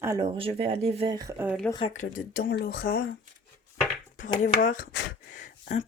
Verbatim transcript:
Alors, je vais aller vers euh, l'oracle de Dans Laura pour aller voir un